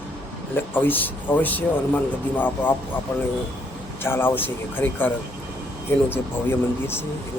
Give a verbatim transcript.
એટલે અવશ્ય અવશ્ય હનુમાન ગદ્દીમાં આપ આપણને ખ્યાલ આવશે કે ખરેખર એનું જે ભવ્ય મંદિર છે એનું